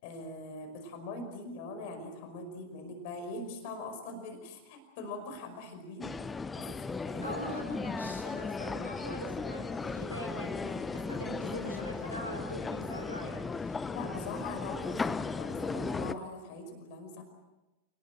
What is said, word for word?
آه بتحمري الدقيق يا رنا. يعني ايه تحمري الدقيق بما انك بقى ايه مش فاهمه اصلا في في المطبخ حبه حلوين؟ لا بصراحه انا اول مره في حياتي كلها مسقعه.